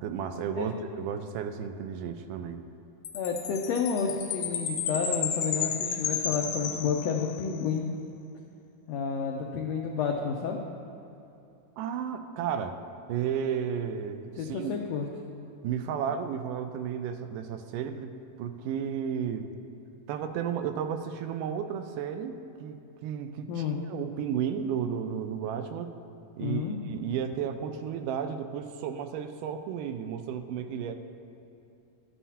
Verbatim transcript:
Massa, eu gosto, eu gosto de série assim, inteligente também. É, tem, tem um outro que me indicaram, eu também não assisti, mas falaram que é muito boa, que é do Pinguim. Ah, do Pinguim do Batman, sabe? Ah, cara, é... Não sei se você sim, curte. me falaram, me falaram também dessa, dessa série, porque tava tendo uma- eu tava assistindo uma outra série que, que, que tinha Hum, o Pinguim do, do, do do Batman e, uhum. e ia ter a continuidade depois, só, uma série só com ele, mostrando como é que ele é.